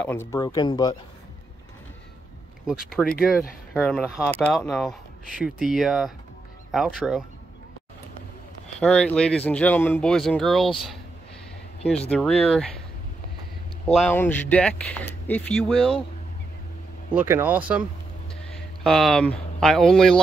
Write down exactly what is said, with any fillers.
That one's broken, but looks pretty good. All right, I'm gonna hop out and I'll shoot the uh, outro. All right, ladies and gentlemen, boys and girls, here's the rear lounge deck, if you will. Looking awesome. Um, I only like